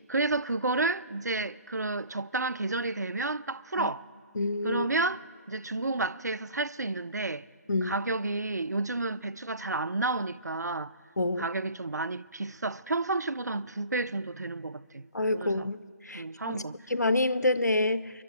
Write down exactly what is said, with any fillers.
그래서 그거를 이제 그 적당한 계절이 되면 딱 풀어. 음. 그러면 이제 중국 마트에서 살 수 있는데 음. 가격이 요즘은 배추가 잘 안 나오니까 어. 가격이 좀 많이 비쌌어. 평상시보다 한 두 배 정도 되는 것 같아. 오늘 사, 아이고, 음, 사온 거. 먹기 많이 힘드네.